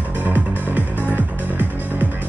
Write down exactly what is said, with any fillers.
(no speech)